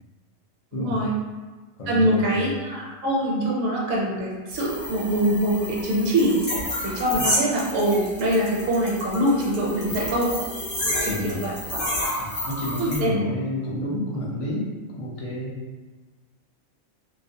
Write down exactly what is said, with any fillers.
Đúng rồi, Hợp cần một lý. cái tức là ô, nhìn chung nó là cần một cái sự một một một một cái chứng chỉ để cho người ta biết là, ồ, đây là cái cô này có đủ trình độ để dạy bơi, kiểu kiểu vậy. Ờ, nói chung là phí thì Đen. bỏ ra cũng đúng, cũng hợp lý, cũng ô kê.